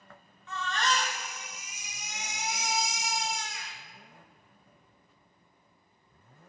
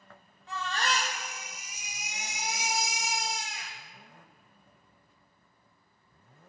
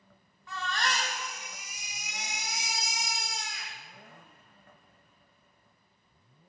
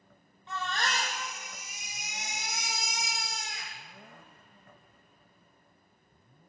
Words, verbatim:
(no speech)